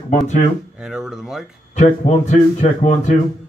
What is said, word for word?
One, two. Hand over to the mic. Check one, two, check one, two.